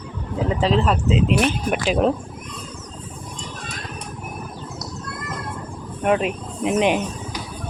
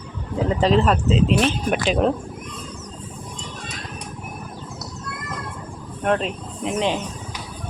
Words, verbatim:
ಇದೆಲ್ಲ ತೆಗೆದು ಹಾಕ್ತಾ ಇದ್ದೀನಿ ಬಟ್ಟೆಗಳು. ನೋಡಿರಿ, ನಿನ್ನೆ